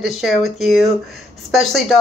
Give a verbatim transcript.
to share with you, especially dogs.